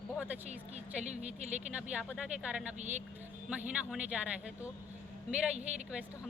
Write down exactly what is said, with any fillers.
बहुत अच्छी इसकी चली हुई थी, लेकिन अभी आपदा के कारण अभी एक महीना होने जा रहा है। तो मेरा यही रिक्वेस्ट हम